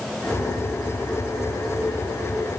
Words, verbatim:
(no speech)